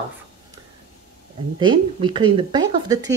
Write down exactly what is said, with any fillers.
And then we clean the back of the tin.